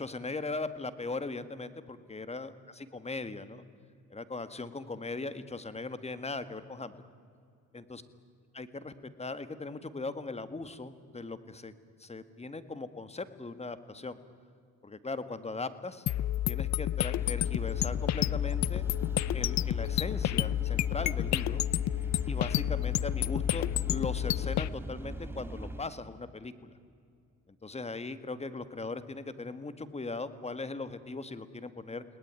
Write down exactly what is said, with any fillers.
Schwarzenegger era la, la peor, evidentemente, porque era casi comedia, ¿no? Era con acción, con comedia, y Schwarzenegger no tiene nada que ver con Hamlet. Entonces, hay que respetar, hay que tener mucho cuidado con el abuso de lo que se, se tiene como concepto de una adaptación. Porque claro, cuando adaptas, tienes que ter- tergiversar completamente el, el la esencia central del libro, y básicamente, a mi gusto, lo cercenan totalmente cuando lo pasas a una película. Entonces ahí creo que los creadores tienen que tener mucho cuidado cuál es el objetivo, si lo quieren poner